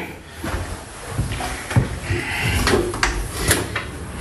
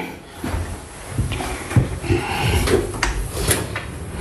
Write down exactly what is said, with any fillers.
(no speech)